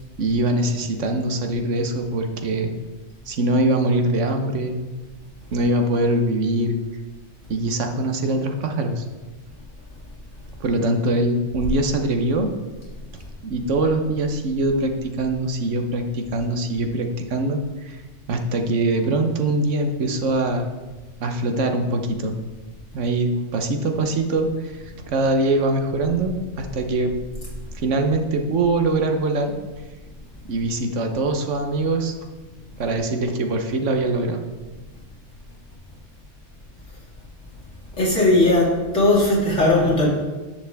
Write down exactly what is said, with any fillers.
y iba necesitando salir de eso porque si no iba a morir de hambre, no iba a poder vivir y quizás conocer a otros pájaros. Por lo tanto, él un día se atrevió y todos los días siguió practicando, siguió practicando, siguió practicando, hasta que de pronto un día empezó a, a flotar un poquito. Ahí pasito a pasito, cada día iba mejorando, hasta que finalmente pudo lograr volar y visitó a todos sus amigos para decirles que por fin lo había logrado. Ese día todos festejaron junto al